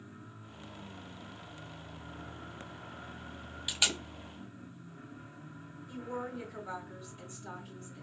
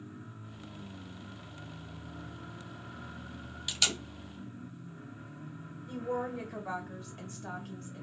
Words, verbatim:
He wore knickerbockers and stockings